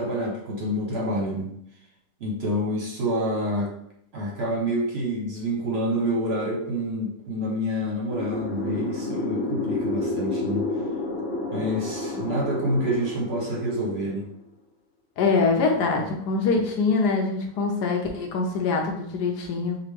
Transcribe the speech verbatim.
trabalhar por conta do meu trabalho, né? Então isso a- acaba meio que desvinculando o meu horário com, com o da minha namorada, e isso complica bastante, né? Mas nada como que a gente não possa resolver, né? É, é verdade. Com jeitinho, né? A gente consegue conciliar tudo direitinho.